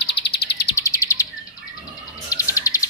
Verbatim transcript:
(no speech)